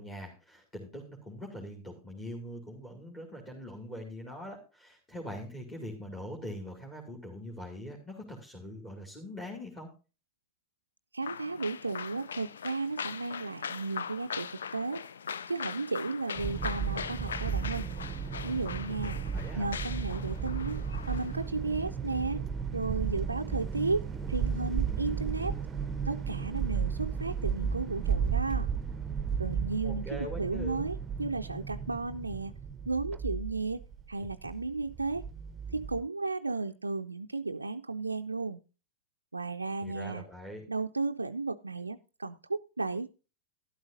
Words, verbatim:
Nhà, tin tức nó cũng rất là liên tục mà nhiều người cũng vẫn rất là tranh luận về nhiều nó đó. Theo bạn thì cái việc mà đổ tiền vào khám phá vũ trụ như vậy á, nó có thật sự, gọi là, xứng đáng hay không? Khám phá vũ trụ á, thực ra nó sẽ mang lại nhiều cái giá trị thực tế, chứ hổng chỉ là điều tò mò ban đầu của bạn đâu. Ví dụ nha, Vậy á hả? ờ, trong nhà vệ tinh á, họ đã có giê pê ét nè, rồi dự báo thời tiết, truyền thông, internet, tất cả nó đều xuất phát từ nghiên cứu vũ trụ đó. Rồi nhiều OK cái vật quá liệu chứ. mới như là sợi carbon nè, gốm chịu nhiệt hay là cảm biến y tế thì cũng ra đời từ những cái dự án không gian luôn. Ngoài ra Thì ra là nha, vậy. đầu tư về lĩnh vực này á, còn thúc đẩy